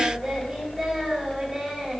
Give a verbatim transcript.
(no speech)